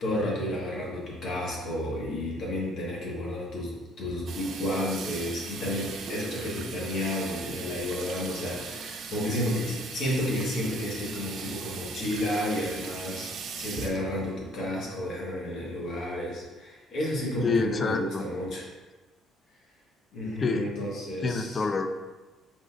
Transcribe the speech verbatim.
todo el rato ir agarrando tu casco y también tener que guardar tus, tus guantes y también esa chaqueta impermeable y tenerla ahí guardando, o sea, como que siento, siento que siempre tienes que ir como un poco con mochila y además siempre agarrando tu casco, dejándolo en lugares. Eso sí como Sí, que no me gusta exacto. mucho. Ujú, Sí, tienes todo entonces, la razón.